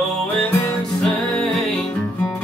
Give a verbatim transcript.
Going insane.